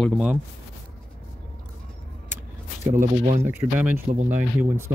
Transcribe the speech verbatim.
Mom. She's got a level one extra damage, level nine heal and stuff.